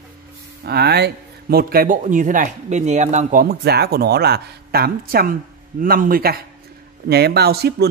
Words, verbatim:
Đấy, một cái bộ như thế này bên nhà em đang có mức giá của nó là tám trăm năm mươi k. Nhà em bao ship luôn